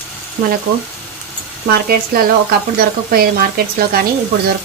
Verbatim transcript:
మనకు మార్కెట్స్లలో ఒకప్పుడు దొరకకపోయేది మార్కెట్స్లో, కానీ ఇప్పుడు దొరుకుతుంది.